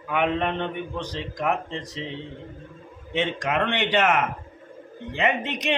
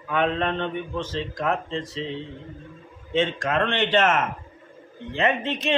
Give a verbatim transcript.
আল্লাহ নবী বসে কাঁদতেছে। এর কারণ এটা, একদিকে